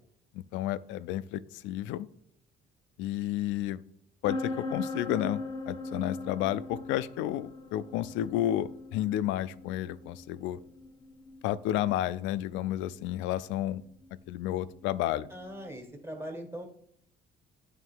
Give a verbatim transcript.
Então é é bem flexível e pode ser que eu consiga, né, adicionar esse trabalho, porque eu acho que eu eu consigo render mais com ele, eu consigo faturar mais, né, digamos assim, em relação àquele meu outro trabalho. Ah, esse trabalho então